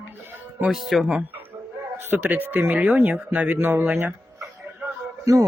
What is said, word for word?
ось цього сто тридцять мільйонів на відновлення. Ну,